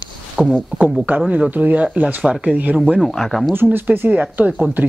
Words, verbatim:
como convocaron el otro día las FARC, que dijeron, bueno, hagamos una especie de acto de contrición